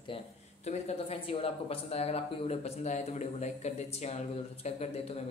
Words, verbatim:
हैं। तो उम्मीद करता हूँ फ्रेंड्स ये वीडियो आपको पसंद आया। अगर आपको ये वीडियो पसंद आया तो वीडियो को लाइक कर दे, चैनल को सब्सक्राइब कर दे। तो मैं